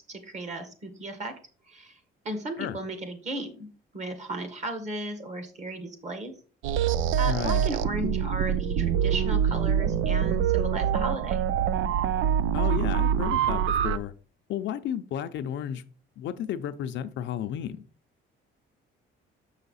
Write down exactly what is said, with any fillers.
to create a spooky effect. And some Sure. people make it a game with haunted houses or scary displays. Uh, Right. black and orange are the traditional colors and symbolize the holiday. Oh yeah, I've heard of that before. Well, why do black and orange? What do they represent for Halloween?